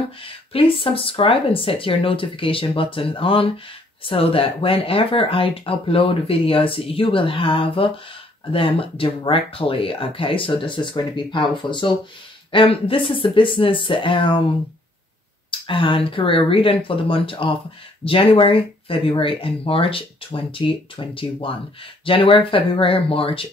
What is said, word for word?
Please subscribe and set your notification button on so that whenever I upload videos, you will have them directly. Okay, so this is going to be powerful. So um, this is the business um, and career reading for the month of January, February, and March twenty twenty-one. January, February, March